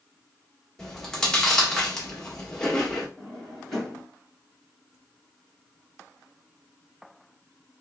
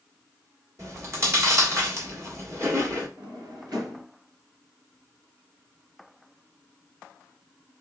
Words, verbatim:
(no speech)